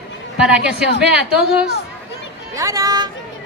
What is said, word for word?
para que se os vea a todos.